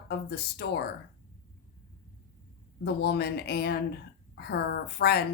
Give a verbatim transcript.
of the store, the woman and her friend